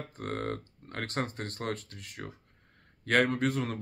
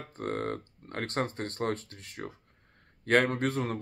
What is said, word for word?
Александр Станиславович Трещев. Я ему безумно